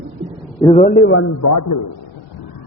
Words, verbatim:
It is only one bottle.